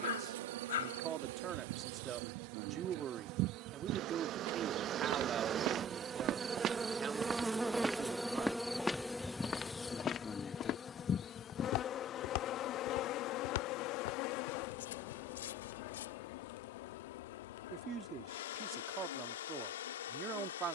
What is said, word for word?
We called the turnips and stuff jewelry. And we would go to the cave and powwow. Refuse these piece of carpet on the floor. And your own father